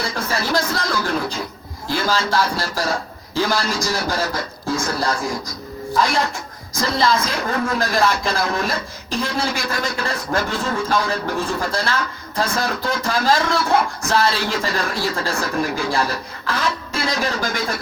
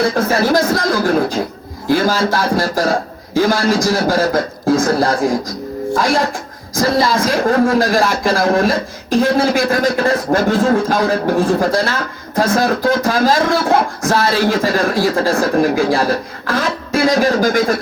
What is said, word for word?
ቤተክርስቲያን ይመስላል ወገኖች። የማን ጣት ነበረ? የማን እጅ ነበረበት? የሥላሴ እጅ። አያችሁ፣ ሥላሴ ሁሉን ነገር አከናውኖለት ይሄንን ቤተ መቅደስ በብዙ ውጣ ውረድ በብዙ ፈተና ተሰርቶ ተመርቆ ዛሬ እየተደሰትን እንገኛለን። አንድ ነገር በቤተ